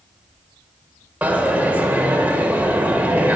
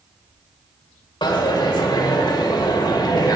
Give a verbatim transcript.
(no speech)